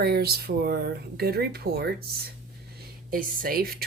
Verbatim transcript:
Prayers for good reports, a safe